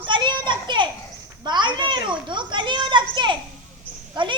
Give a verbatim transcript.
ಕಲಿಯುವುದಕ್ಕೆ ಬಾಳ್ವೆ ಇರುವುದು ಕಲಿಯುವುದಕ್ಕೆ.